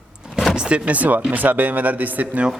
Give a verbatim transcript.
İstepnesi var. Mesela B M W'lerde istepne yok.